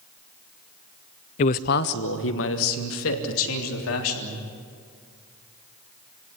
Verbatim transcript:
It was possible he might have seen fit to change the fashion.